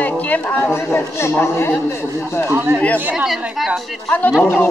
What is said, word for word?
Mlékem a vůbec mléka, ne? Ale jeden, dva, tři, ano, tak to